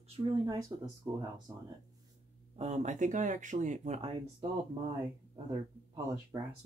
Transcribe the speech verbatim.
Looks really nice with a schoolhouse on it. Um, I think I actually, when I installed my other polished brass